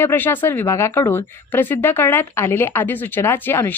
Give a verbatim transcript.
प्रशासन विभागाकडून प्रसिद्ध करण्यात आलेले अधिसूचनाचे अनुषंगाने